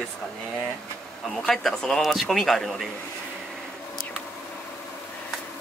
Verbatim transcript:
ですかね。もう帰ったらそのまま仕込みがあるので。